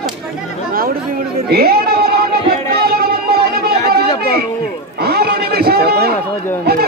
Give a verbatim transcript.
ఏడవ రౌండ్ పద్నాలుగు వందల అడుగుల ఆరు నిమిషాలు